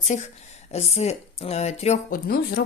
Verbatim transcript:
цих з трьох одну зробити.